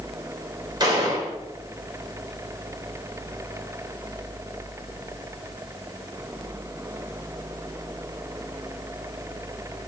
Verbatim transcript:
(no speech)